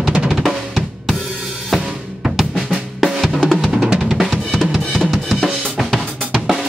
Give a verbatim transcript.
(no speech)